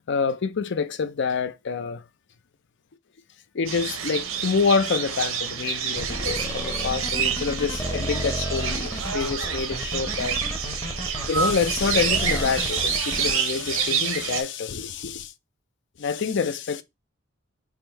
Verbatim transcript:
Uh, people should accept that uh, it is like to move on from the past, the main hero, because from the past, movie, instead of just ending that story, they just made it so that you know, let's not end it in a bad way. Let's keep it in a way just changing the character. And I think the respect